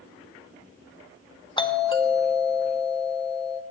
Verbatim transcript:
(no speech)